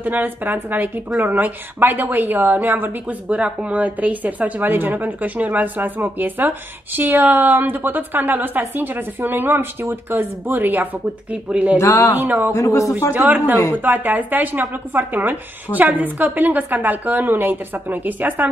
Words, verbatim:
Tânără Speranță, care e clipul lor noi. By the way, uh, noi am vorbit cu Zbâr acum trei seri sau ceva de genul, mm. pentru că și noi urmează să lansăm o piesă. Și uh, după tot scandalul ăsta, sincer să fiu, noi nu am știut că Zbâr i-a făcut clipurile da, lui Lino, cu Jordan, cu toate astea și ne-a plăcut foarte mult. Foarte și am zis bun. că pe lângă scandal, că nu ne-a interesat pe noi chestia asta,